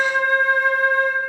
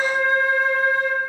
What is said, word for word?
(no speech)